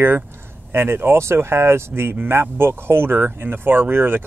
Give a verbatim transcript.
here, and it also has the map book holder in the far rear of the